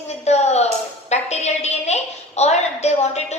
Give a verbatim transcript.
with the bacterial D N A, or they wanted to